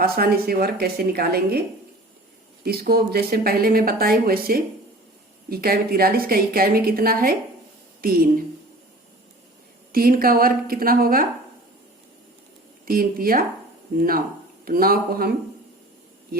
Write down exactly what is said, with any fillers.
आसानी से वर्क कैसे निकालेंगे। इसको जैसे पहले मैं बताई वैसे इकाई में तिरालीस का इकाई में कितना है तीन, तीन का वर्ग कितना होगा तीन तिया नौ, तो नौ को हम